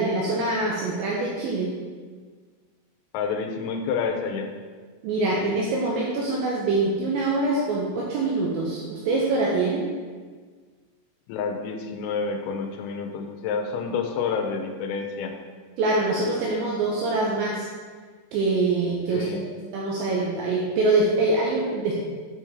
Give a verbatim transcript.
en la zona central de Chile. Padrísimo, ¿y qué hora es allá? Mira, en este momento son las veintiuna horas con ocho minutos. ¿Ustedes qué hora tienen? Las diecinueve con ocho minutos, o sea, son dos horas de diferencia. Claro, nosotros tenemos dos horas más que, que ustedes. Estamos ahí, ahí, pero de- eh, hay un-